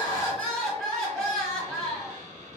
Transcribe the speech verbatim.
(no speech)